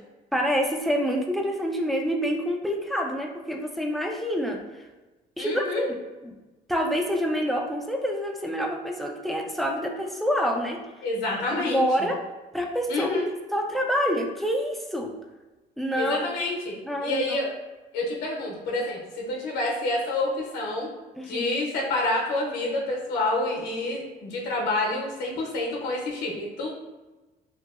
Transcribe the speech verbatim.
Parece ser muito interessante mesmo e bem complicado, né? Porque você imagina. Tipo uhum. assim, talvez seja melhor, com certeza deve ser melhor pra pessoa que tem só a vida pessoal, né? Exatamente. Agora, pra pessoa uhum. que só trabalha, que isso? Não. Exatamente. Ai, e aí, eu, eu te pergunto, por exemplo, se tu tivesse essa opção de separar a tua vida pessoal e de trabalho cem por cento com esse chip, tu